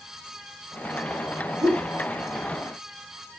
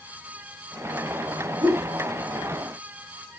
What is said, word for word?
(no speech)